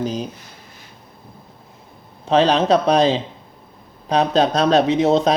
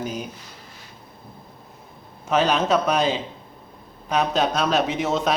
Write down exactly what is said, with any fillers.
นี้ถอยหลังกลับไปทำจากทำแบบวิดีโอไซ